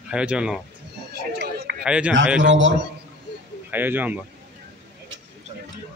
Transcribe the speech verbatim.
hayajonlanadi. Hayajon, hayajon. Hayajon bor.